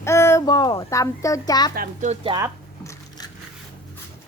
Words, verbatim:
เออบ่ตำโจจับตำโจจับ